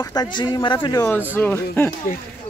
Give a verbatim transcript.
Cortadinho, maravilhoso.